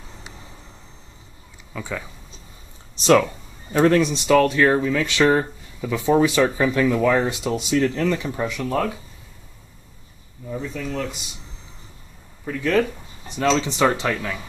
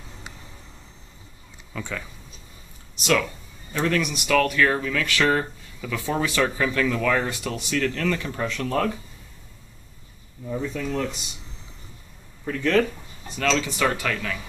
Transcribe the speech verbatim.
Okay, so everything's installed here. We make sure that before we start crimping, the wire is still seated in the compression lug. Now everything looks pretty good, so now we can start tightening.